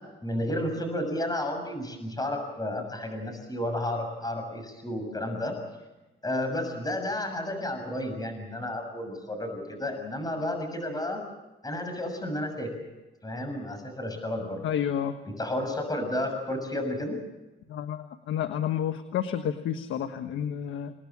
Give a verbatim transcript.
من غير الخبره دي انا عمري مش مش هعرف ابدا حاجه لنفسي، ولا هعرف اعرف ايه السوق والكلام ده. آه بس ده ده هدفي على قريب، يعني ان انا اكبر واتخرج وكده. انما بعد كده بقى انا هدفي اصلا ان انا اسافر، فاهم؟ اسافر اشتغل بره. ايوه، انت حوار السفر ده فكرت فيه قبل كده؟ انا انا انا ما بفكرش غير فيه الصراحه، لان